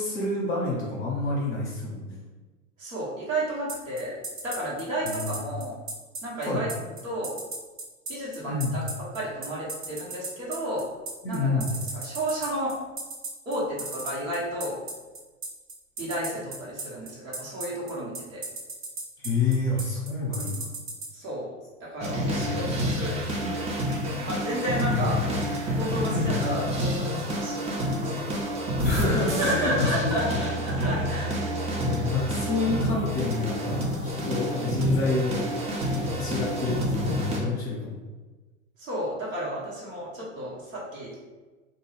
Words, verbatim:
する場面とかもあんまりないっすもんね。そう、意外とかって、だから美大とかも、なんか意外と美術ばっかりと思われてるんですけど、なんかなんていうんですか、商社の大手とかが意外と美大生取ったりするんですよ。やっぱそういうところを見てて。へえ、あ、そうなんだ。そう、だから、あ、全然なんか、高校が好きだから、そういう観点で人材を違ってるっていうのが面白い。そう、だから私もちょっとさっき